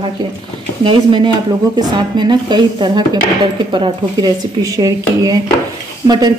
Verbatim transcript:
के गाइस मैंने आप लोगों के साथ में ना कई तरह के मटर के पराठों की रेसिपी शेयर की है। मटर